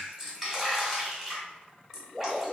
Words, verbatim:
(no speech)